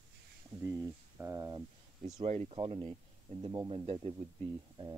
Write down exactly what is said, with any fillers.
the um, Israeli colony in the moment that they would be uh,